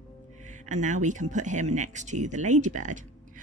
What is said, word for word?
And now we can put him next to the ladybird.